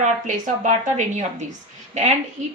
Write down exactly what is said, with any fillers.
or place of birth or any of these, and it